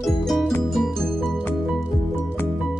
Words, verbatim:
(no speech)